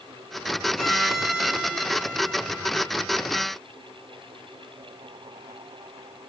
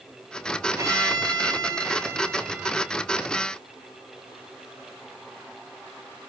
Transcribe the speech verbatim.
(no speech)